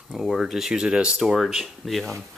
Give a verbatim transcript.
or just use it as storage. The um,